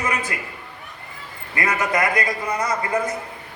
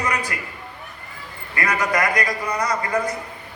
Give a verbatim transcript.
గురించి నేనంతా తయారు చేయగలుగుతున్నానా పిల్లల్ని?